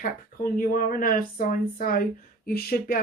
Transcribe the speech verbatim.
Capricorn, you are an earth sign, so you should be able